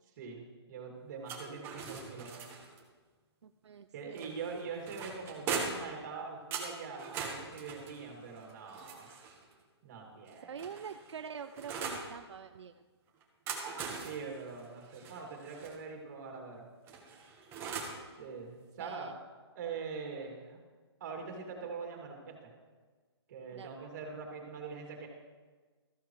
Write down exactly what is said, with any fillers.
Sí, llevo demasiado tiempo sin música. No puede ser. Y yo, y yo ese como que faltaba ya que vendían, pero no. No tiene. ¿Sabéis dónde creo? Creo que en Tampa vendían. Sí, pero no sé. Bueno, tendría que ver y probar a ver. Sí. Sara, eh, ahorita sí te, te vuelvo a llamar. Este. Que Dale. Tengo que hacer rápido una diligencia que.